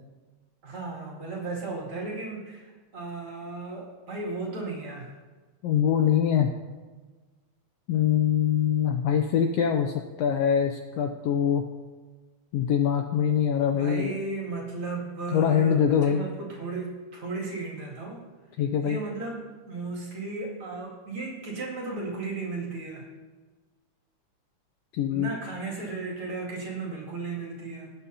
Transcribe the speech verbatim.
हाँ मतलब वैसा होता है लेकिन आ, भाई वो तो नहीं है। वो नहीं है। हम्म, भाई फिर क्या हो सकता है इसका तो दिमाग में ही नहीं आ रहा भाई। भाई मतलब थोड़ा हिंट दे दो अच्छा भाई। मैं आपको थोड़ी थोड़ी सी हिंट देता हूँ। ठीक है भाई। ये मतलब मोस्टली ये किचन में तो बिल्कुल ही नहीं मिलती है। ना कि खाने से रिलेटेड है, किचन में बिल्कुल नहीं मिलती है।